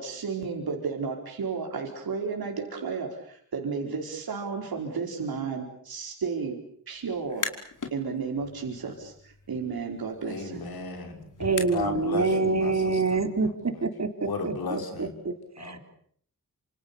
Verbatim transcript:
singing, but they're not pure. I pray and I declare that may this sound from this man stay pure in the name of Jesus. Amen. God bless you. Amen. Amen. God bless you, my sister. What a blessing.